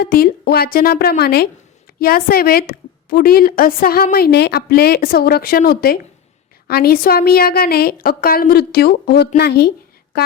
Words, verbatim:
वाचनाप्रमाणे या सेवेत पुढील सहा महिने आपले संरक्षण होते आणि स्वामी यागाने अकाल मृत्यू होत नाही।